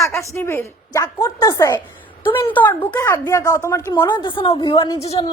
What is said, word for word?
আকাশ নিবিড় যা করতেছে, তুমি তোমার বুকে হাত দিয়ে গাও। তোমার কি মনে হইতেছে না ভিউয়ার নিজের জন্য